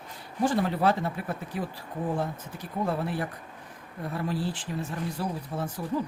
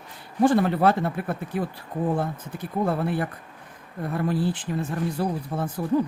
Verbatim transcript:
Можна намалювати, наприклад, такі от кола. Це такі кола, вони як гармонічні, вони згармонізовують, збалансовують. Ну,